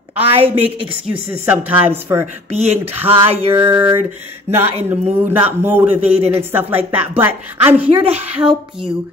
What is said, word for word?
I make excuses sometimes for being tired, not in the mood, not motivated and stuff like that. But I'm here to help you